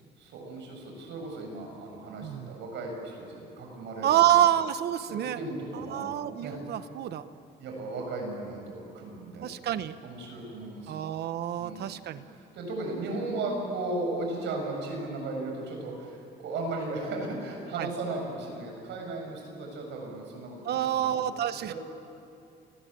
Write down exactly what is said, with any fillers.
そう、むしろそそれこそ今、あの、話してた若い人たちに囲まれるああ、そうっすね。っていうところああ、も、ね、うわ、そうだ。やっぱ若いメンバーと組むんで、確かに。面白いと思いますよ。ああ、確かに。で、特に日本はこう、おじちゃんがチームの中にいるとちょっと、こう、あんまりはい。話さないかもしれないけど、海外の人たちは多分そんなことないですよね。ああ、確か